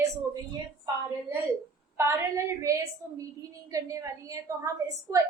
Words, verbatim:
Race हो गई है पैरेलल। पैरेलल रेस तो मीट ही नहीं करने वाली है, तो हम इसको